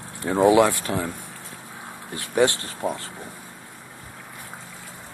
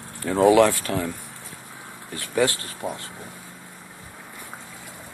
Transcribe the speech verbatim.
in our lifetime as best as possible.